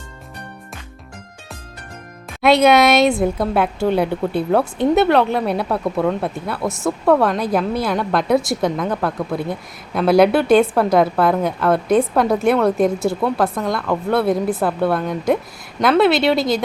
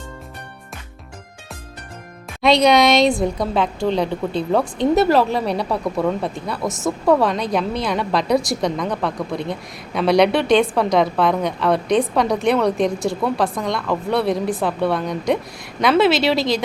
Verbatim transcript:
Hi guys, welcome back to Laddu Kutti Vlogs. இந்த vlogல நம்ம என்ன பார்க்க போறோம்னு பாத்தீங்கன்னா ஒரு சூப்பரான யம்மியான பட்டர் சிக்கன் தாங்க பார்க்க போறீங்க. நம்ம லட்டு டேஸ்ட் பண்றாரு பாருங்க. அவர் டேஸ்ட் பண்றதுலயே உங்களுக்கு தெரிஞ்சிருக்கும் பசங்க எல்லாம் அவ்ளோ விரும்பி சாப்பிடுவாங்கன்னு. நம்ம வீடியோ நீங்க